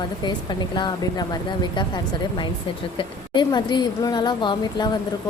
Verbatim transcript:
வந்து ஃபேஸ் பண்ணிக்கலாம் அப்படின்ற மாதிரி தான் விகா ஃபேன்ஸோடைய மைண்ட் செட் இருக்குது. அதே மாதிரி இவ்வளோ நாளாக வாமிட்லாம் வந்திருக்கும்.